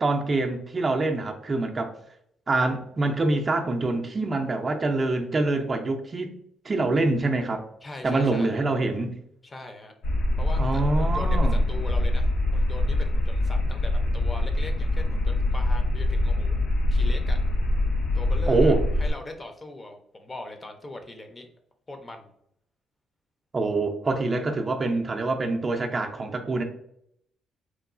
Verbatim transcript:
ตอนเกมที่เราเล่นนะครับคือเหมือนกับอ่ามันก็มีซากหุ่นยนต์ที่มันแบบว่าเจริญเจริญกว่ายุคที่ที่เราเล่นใช่ไหมครับใช่แต่มันหลงใช่ใช่เหลือให้เราเห็นใช่ฮะเพราะว่าอ๋อหุ่นยนต์เนี่ยเป็นศัตรูเราเลยนะหุ่นยนต์นี่เป็นหุ่นยนต์สัตว์ตั้งแต่แบบตัวเล็กๆอย่างเช่นหุ่นยนต์กวางไปจนถึงโอ้โหทีเล็กอะตัวเบลเลอโอ้ร์อะให้เราได้ต่อสู้อะผมบอกเลยตอนสู้กับทีเล็กนี่โคตรมันโอ้พอทีแรกก็ถือว่าเป็นถือได้ว่าเป็นตัวฉกาจของตระกูล